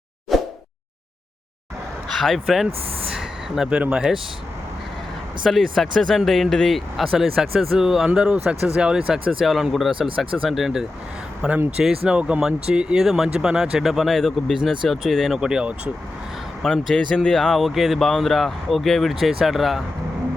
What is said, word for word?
Hi friends, నా పేరు మహేష్. అసలు ఈ సక్సెస్ అంటే ఏంటిది? అసలు ఈ సక్సెస్ అందరూ సక్సెస్ కావాలి సక్సెస్ కావాలనుకుంటారు. అసలు సక్సెస్ అంటే ఏంటిది? మనం చేసిన ఒక మంచి ఏదో మంచి పన చెడ్డ పన ఏదో ఒక బిజినెస్ కావచ్చు, ఏదైనా ఒకటి కావచ్చు. మనం చేసింది ఓకే ఇది బాగుందిరా, ఓకే వీడు చేశాడురా,